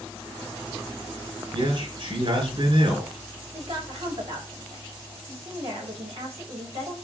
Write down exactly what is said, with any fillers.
Yes, she has been ill. Is Doctor Hump about them? He's sitting there looking absolutely fed up.